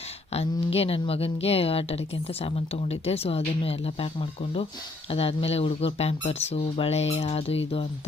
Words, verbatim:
ಹಂಗೆ ನನ್ನ ಮಗನಿಗೆ ಆಟ ಆಡೋಕ್ಕೆ ಅಂತ ಸಾಮಾನು ತೊಗೊಂಡಿದ್ದೆ. ಸೊ ಅದನ್ನು ಎಲ್ಲ ಪ್ಯಾಕ್ ಮಾಡಿಕೊಂಡು ಅದಾದಮೇಲೆ ಹುಡುಗರು ಪ್ಯಾಂಪರ್ಸು ಬಳೆ ಅದು ಇದು ಅಂತ